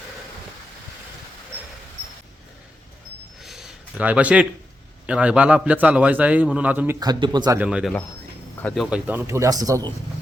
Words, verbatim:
रायबा शेठ, रायबाला आपल्या चालवायचं आहे म्हणून अजून मी खाद्य पण चाललेलं नाही त्याला. खाद्य काही आणून ठेवले असंच अजून.